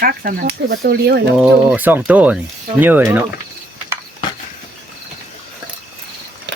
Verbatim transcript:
คักสำนักคือประตูเลี้ยวไอ้เนาะโอ้สองโต้นี่เยอะเลยเนาะ